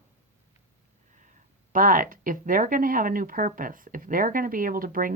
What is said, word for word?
But if they're going to have a new purpose, if they're going to be able to bring